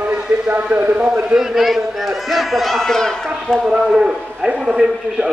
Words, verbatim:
Dit staat de man met Wilmolen en Dirk van achteraan, Kas van der Aalo. Hij moet nog eventjes